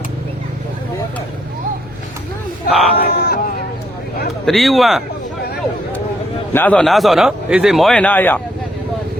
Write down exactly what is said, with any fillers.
Three one. Now so now so no. Is it more than I am?